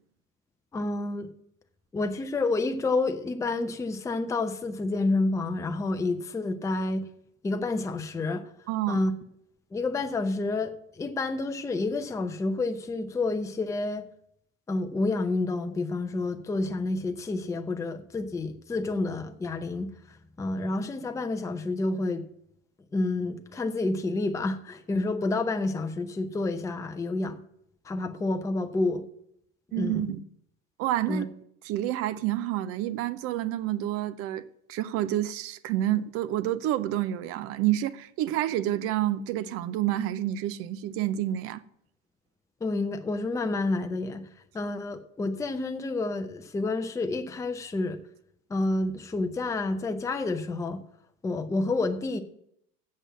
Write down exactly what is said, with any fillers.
嗯，我其实我一周一般去三到四次健身房，然后一次待一个半小时。哦，嗯，一个半小时一般都是一个小时会去做一些嗯无氧运动，比方说做一下那些器械或者自己自重的哑铃。嗯，然后剩下半个小时就会嗯看自己体力吧，有时候不到半个小时去做一下有氧，爬爬坡、跑跑步。嗯。嗯，哇，那嗯。体力还挺好的。一般做了那么多的之后，就是可能都我都做不动有氧了。你是一开始就这样这个强度吗？还是你是循序渐进的呀？我应该我是慢慢来的耶。呃，我健身这个习惯是一开始，呃，暑假在家里的时候，我我和我弟。